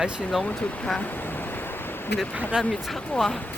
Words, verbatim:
날씨 너무 좋다. 근데 바람이 차고 와.